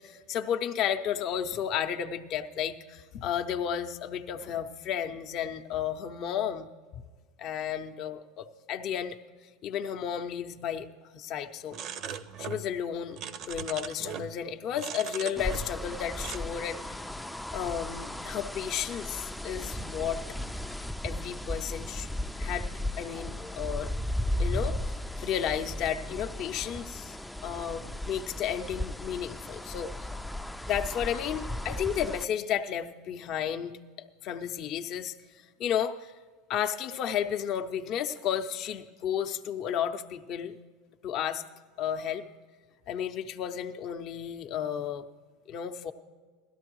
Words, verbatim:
Supporting characters also added a bit depth. Like uh, there was a bit of her friends and uh, her mom, and uh, uh, at the end, even her mom leaves by her side. So she was alone doing all the struggles, and it was a real life struggle that showed. And um, her patience is what every person sh- had. I mean, or you know, realized that you know patience uh, makes the ending meaningful. So that's what I mean. I think the message that left behind from the series is, you know, asking for help is not weakness because she goes to a lot of people to ask uh, help. I mean, which wasn't only, uh, you know, for